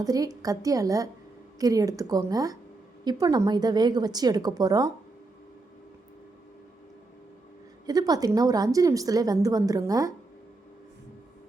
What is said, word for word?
மாதிரி கத்தியால் கீறி எடுத்துக்கோங்க. இப்போ நம்ம இதை வேக வச்சு எடுக்க போகிறோம். இது பார்த்திங்கன்னா ஒரு அஞ்சு நிமிஷத்துலேயே வெந்து வந்துடுங்க.